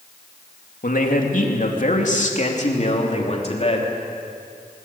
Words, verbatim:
When they had eaten a very scanty meal, they went to bed.